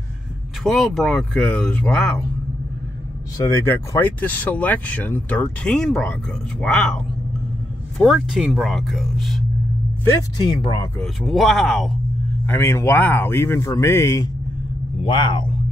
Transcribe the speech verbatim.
twelve Broncos. Wow. So they've got quite the selection. thirteen Broncos. Wow. fourteen Broncos. fifteen Broncos. Wow. I mean, wow. Even for me, wow.